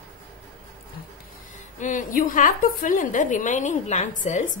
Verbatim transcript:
Mm, you have to fill in the remaining blank cells